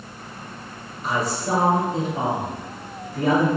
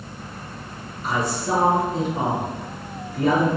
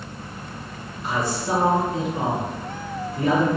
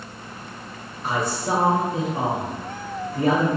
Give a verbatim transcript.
I saw it all. The other